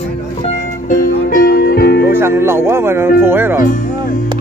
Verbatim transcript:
Đồ sẵn lẩu á mà khô hết rồi.